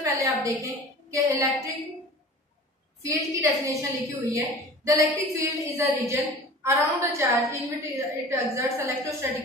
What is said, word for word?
पहले आप देखें कि इलेक्ट्रिक फील्ड की डेफिनेशन लिखी हुई है। The electric field is a region around the charge in which it exerts electrostatic